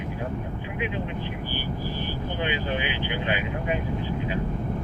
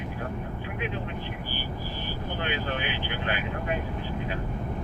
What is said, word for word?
상대적으로 지금 이, 이 코너에서의 주행 라인은 상당히 좋습니다.